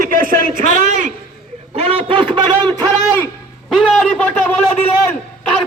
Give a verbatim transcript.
ছাড়াই কোন পোস্টমর্টম ছাড়াই বিনা রিপোর্টে বলে দিলেন তার